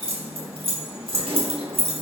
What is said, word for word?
(no speech)